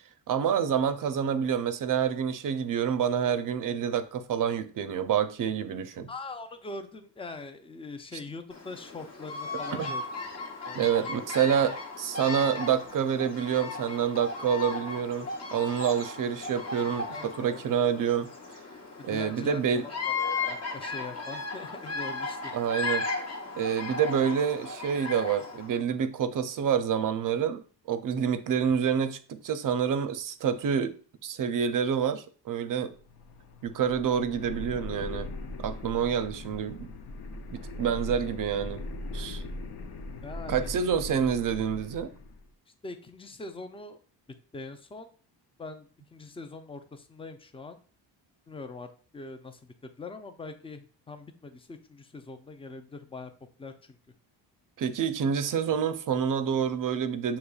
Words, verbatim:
Ama zaman kazanabiliyorum. Mesela her gün işe gidiyorum. Bana her gün elli dakika falan yükleniyor. Bakiye gibi düşün. Aa, onu gördüm. Yani e, şey YouTube'da shortlarını falan gördüm. Onu Evet, izliyorum. mesela sana dakika verebiliyorum. Senden dakika alabiliyorum. Onunla alışveriş yapıyorum. Fatura kira ödüyorum. Bir Ee, bir de dilenciler be falan var böyle dakika şey yapan. Görmüştüm. Aynen. Ee, bir de böyle şey de var. Belli bir kotası var zamanların. O limitlerin üzerine çıktıkça sanırım statü seviyeleri var. Öyle yukarı doğru gidebiliyorsun yani. Aklıma o geldi şimdi. Bir tık benzer gibi yani. Kaç Yani sezon senin izlediğin dizi? işte ikinci sezonu bitti en son. Ben ikinci sezonun ortasındayım şu an. Bilmiyorum artık e, nasıl bitirdiler ama belki tam bitmediyse üçüncü sezonda gelebilir. Baya popüler çünkü. Peki ikinci sezonun sonuna doğru böyle bir